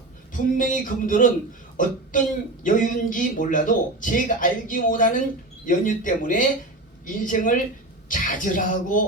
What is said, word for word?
분명히 그분들은 어떤 여유인지 몰라도 제가 알지 못하는 연유 때문에 인생을 좌절하고